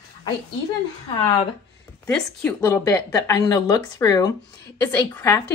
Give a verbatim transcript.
I even have this cute little bit that I'm gonna look through. It's a crafting